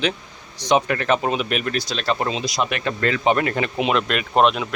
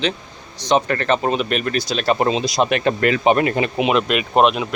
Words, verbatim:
soft একটা কাপড়ের মধ্যে বেলভেট স্টাইলের কাপড়ের মধ্যে সাথে একটা বেল্ট পাবেন, এখানে কোমরে বেল্ট করার জন্য